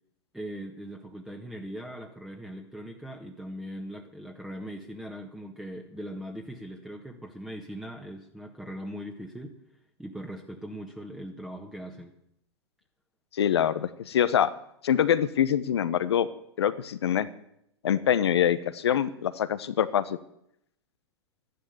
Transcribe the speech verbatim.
eh, desde la Facultad de Ingeniería a la carrera de Ingeniería Electrónica y también la, la carrera de Medicina eran como que de las más difíciles. Creo que por sí Medicina es una carrera muy difícil y pues respeto mucho el, el trabajo que hacen. Sí, la verdad es que sí, o sea, siento que es difícil, sin embargo, creo que si tenés empeño y dedicación, la sacas súper fácil.